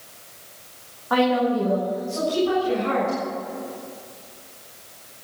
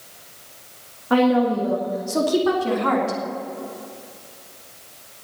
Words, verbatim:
I know you will, so keep up your heart.